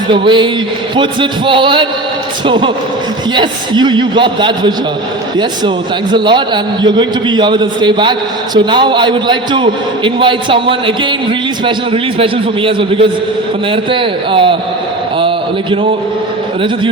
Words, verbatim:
The way he puts it forward. So, yes, you, you got that for sure. Yes, so thanks a lot, and you're going to be here with us. Stay back. So now I would like to invite someone, again, really special, really special for me as well, because for Nerte, uh, uh, like, you know, Rajat, you